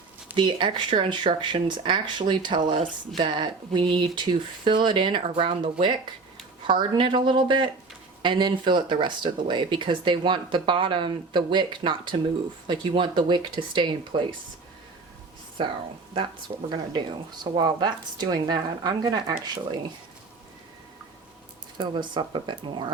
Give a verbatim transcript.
the extra instructions actually tell us that we need to fill it in around the wick, harden it a little bit, and then fill it the rest of the way, because they want the bottom, the wick, not to move. Like, you want the wick to stay in place. So that's what we're gonna do. So while that's doing that, I'm gonna actually fill this up a bit more.